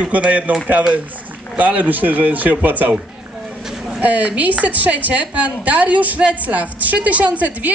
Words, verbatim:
Tylko na jedną kawę, ale myślę, że się opłacało. E, miejsce trzecie, pan Dariusz Reclaw, trzy tysiące dwieście.